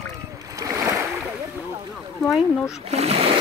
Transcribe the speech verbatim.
Мои ножки.